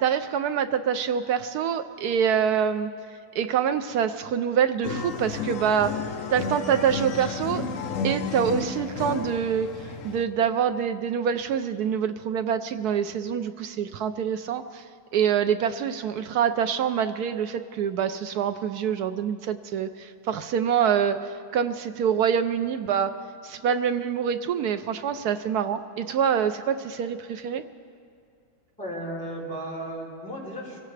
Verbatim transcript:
t'arrives quand même à t'attacher au perso et, euh, et quand même ça se renouvelle de fou parce que bah t'as le temps de t'attacher au perso et t'as aussi le temps de d'avoir de, des, des nouvelles choses et des nouvelles problématiques dans les saisons. Du coup c'est ultra intéressant et euh, les persos ils sont ultra attachants malgré le fait que bah, ce soit un peu vieux, genre deux mille sept euh, forcément euh, comme c'était au Royaume-Uni, bah c'est pas le même humour et tout, mais franchement c'est assez marrant. Et toi euh, c'est quoi tes séries préférées? Euh, bah, moi déjà, je